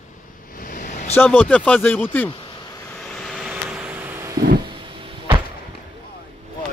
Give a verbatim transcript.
עכשיו בעוטף עזה עירותים.